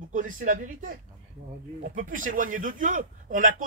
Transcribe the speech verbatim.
Vous connaissez la vérité. On ne peut plus s'éloigner de Dieu. On a